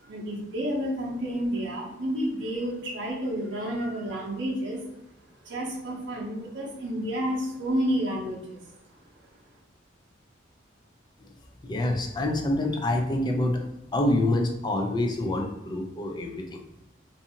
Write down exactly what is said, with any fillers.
And if they ever come to India, maybe they would try to learn our languages just for fun because India has so many languages. Yes, and sometimes I think about how humans always want proof for everything.